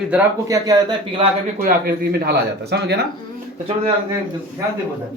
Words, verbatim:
द्रव को क्या किया जाता है, पिघला करके कोई आकृति में ढाला जाता है, समझ गए ना। तो चलो ध्यान दे